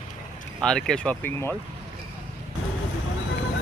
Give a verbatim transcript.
R K shopping mall.